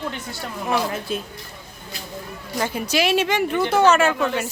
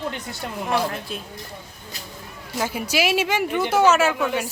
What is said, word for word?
পুরো সিস্টেম হবে। জি দেখেন, যেই নেবেন দ্রুত অর্ডার করবেন।